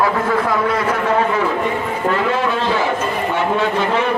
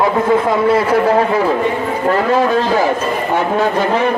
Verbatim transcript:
অফিসের সামনে এসে দেখা করুন। আপনার যেখানে